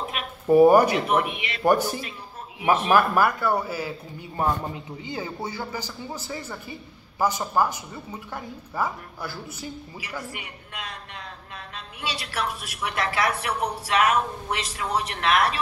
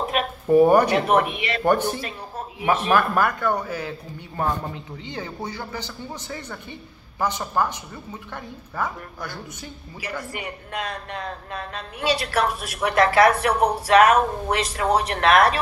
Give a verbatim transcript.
outra pode, mentoria pode, pode sim. Senhor corrige. Ma ma marca é, comigo uma, uma mentoria, eu corrijo a peça com vocês aqui, passo a passo, viu? Com muito carinho, tá? Uhum. Ajudo sim, com muito Quer carinho. Quer dizer, na, na, na, na minha de Campos dos Goitacazes eu vou usar o extraordinário